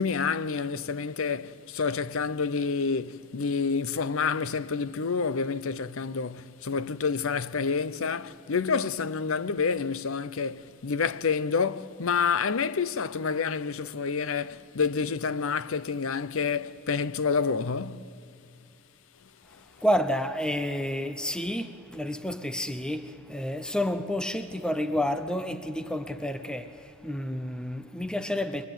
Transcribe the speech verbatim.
anni, onestamente sto cercando di, di informarmi sempre di più, ovviamente cercando soprattutto di fare esperienza. Le cose stanno andando bene, mi sto anche divertendo, ma hai mai pensato magari di usufruire del digital marketing anche per il tuo lavoro? Guarda, eh, sì, la risposta è sì, eh, sono un po' scettico al riguardo e ti dico anche perché. Mm, mi piacerebbe